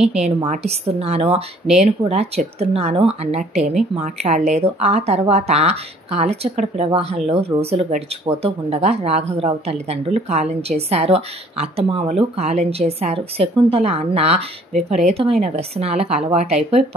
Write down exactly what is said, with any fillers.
నేను మాటిస్తున్నాను, నేను కూడా చెప్తున్నాను అన్నట్టేమీ మాట్లాడలేదు. ఆ తర్వాత కాలచక్ర ప్రవాహంలో రోజులు గడిచిపోతూ ఉండగా రాఘవరావు తల్లిదండ్రులు కాలం చేశారు, అత్తమామలు కాలం చేశారు. శకుంతల అన్న విపరీతమైన వ్యసనాలకు అలవాటైపోయి